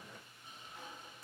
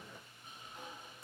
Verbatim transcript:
(no speech)